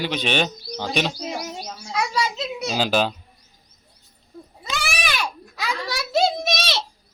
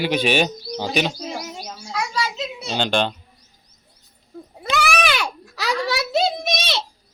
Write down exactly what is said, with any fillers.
ఖుషి తిను ఏంటంట